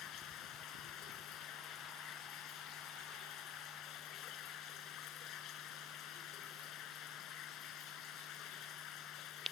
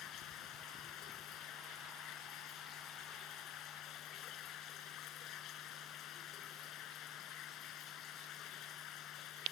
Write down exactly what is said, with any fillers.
(no speech)